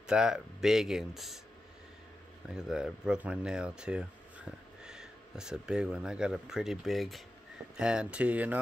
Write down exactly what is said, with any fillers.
that biggins. Look at that, I broke my nail too. That's a big one. I got a pretty big hand too, you know.